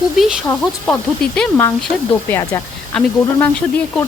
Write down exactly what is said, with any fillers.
খুবই সহজ পদ্ধতিতে মাংসের দো পেঁয়াজা। আমি গরুর মাংস দিয়ে